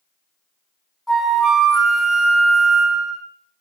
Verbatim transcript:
(no speech)